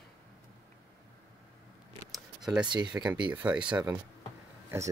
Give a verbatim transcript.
So let's see if we can beat thirty-seven.